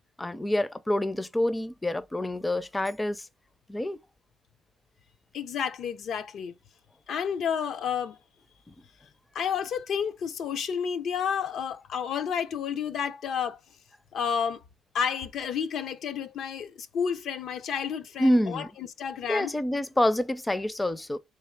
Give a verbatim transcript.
and we are uploading the story, we are uploading the status, right? Exactly, exactly. And uh, uh, I also think social media, uh, although I told you that uh, um, I c- reconnected with my school friend, my childhood friend on Hmm. Instagram. Yes, it there's positive sides also.